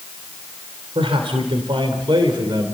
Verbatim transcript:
Perhaps we can find play for them